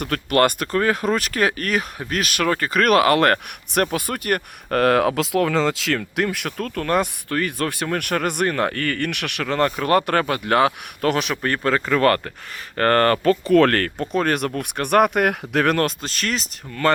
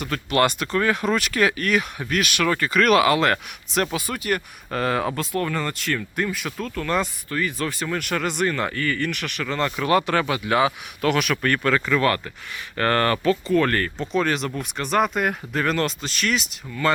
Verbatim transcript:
Тут пластикові ручки і більш широкі крила, але це по суті обусловлено чим? Тим, що тут у нас стоїть зовсім інша резина і інша ширина крила треба для того, щоб її перекривати. По колії, по колії забув сказати, дев'яносто шість